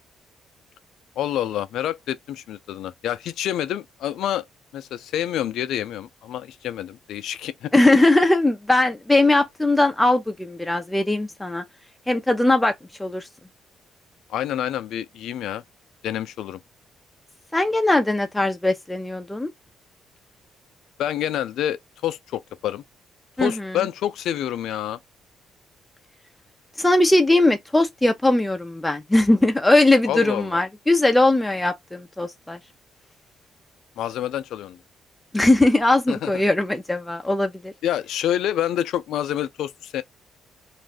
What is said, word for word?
Allah Allah, merak da ettim şimdi tadına. Ya hiç yemedim ama mesela sevmiyorum diye de yemiyorum ama hiç yemedim. Değişik. Ben benim yaptığımdan al bugün biraz vereyim sana. Hem tadına bakmış olursun. Aynen aynen, bir yiyeyim ya. Denemiş olurum. Sen genelde ne tarz besleniyordun? Ben genelde tost çok yaparım. Hı Tost hı. ben çok seviyorum ya. Sana bir şey diyeyim mi? Tost yapamıyorum ben. Öyle bir Allah durum Allah. var. Güzel olmuyor yaptığım tostlar. Malzemeden çalıyorsun. Az mı koyuyorum acaba? Olabilir. Ya şöyle, ben de çok malzemeli tostu se-